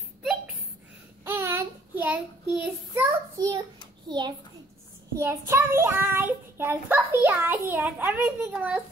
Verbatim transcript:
sticks, and he has, he is so cute. He has he has chubby eyes. He has puffy eyes. He has everything else.